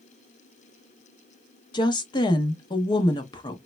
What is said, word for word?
Just then a woman approached.